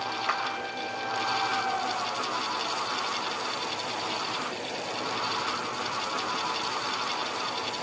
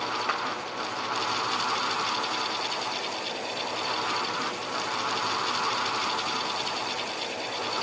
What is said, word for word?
(no speech)